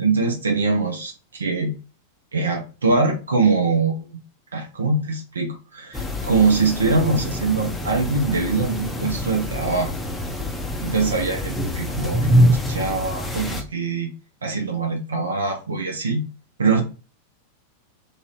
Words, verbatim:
Entonces teníamos que eh, actuar como, ah, ¿cómo te explico? Como si estuviéramos haciendo algo indebido en un puesto de trabajo. Entonces había gente que como que nos ensuciaba, otros que haciendo mal el trabajo y así. Pero